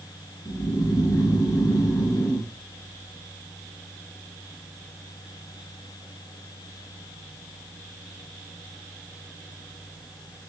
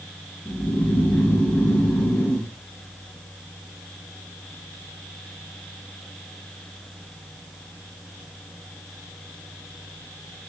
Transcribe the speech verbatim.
(no speech)